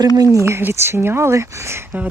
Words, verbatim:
при мені відчиняли.